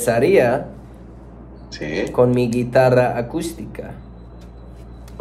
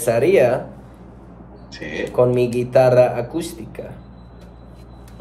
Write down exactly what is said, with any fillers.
Empezaría sí. con mi guitarra acústica.